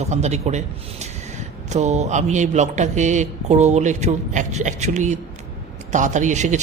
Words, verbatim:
দোকানদারি করে। তো আমি এই ব্লগটাকে করবো বলে একটু অ্যাকচুয়ালি তাড়াতাড়ি এসে গেছি